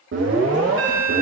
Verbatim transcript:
(no speech)